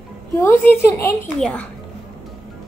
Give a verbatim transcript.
Yours isn't in here.